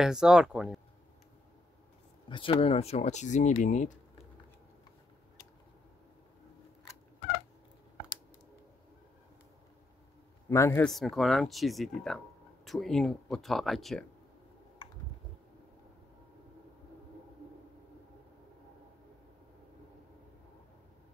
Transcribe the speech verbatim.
احضار کنیم. بچه ببینم شما چیزی میبینید؟ من حس میکنم چیزی دیدم تو این اتاقکه.